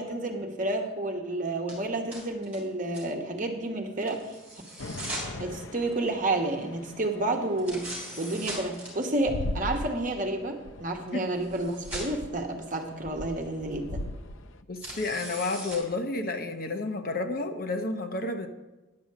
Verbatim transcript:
هتنزل من الفراخ والميه اللي هتنزل من الحاجات دي من الفراخ هتستوي كل حاجه، يعني هتستوي في بعض والدنيا تمام. بص هي انا عارفه ان هي غريبه، انا عارفه ان هي غريبه المصريه، بس على فكره والله لذيذه جدا. بصي انا وعد والله، لا يعني لازم هجربها ولازم هجرب